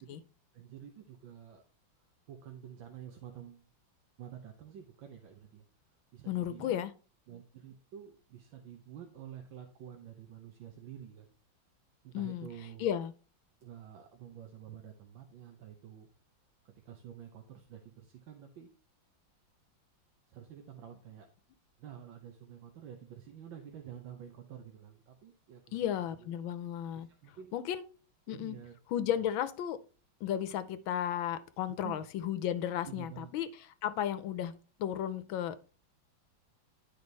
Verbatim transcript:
Itu Oke. banjir itu juga bukan bencana yang semata-mata datang sih, bukan ya Kak berarti ya? Bisa Menurutku dibilang ya. banjir itu bisa dibuat oleh kelakuan dari manusia sendiri kan. Entah Mmm, itu iya. nggak membuang sampah pada tempatnya, entah itu ketika sungai kotor sudah dibersihkan, tapi seharusnya kita merawat kayak, udah kalau ada sungai kotor ya dibersihin, udah kita jangan tambahin kotor gitu kan. Tapi ya kembali Iya, lagi bener banget. sebisa mungkin Mungkin mhm, ngelihat hujan deras tuh nggak bisa kita kontrol mhm, si hujan setuju derasnya, banget. tapi apa yang udah turun ke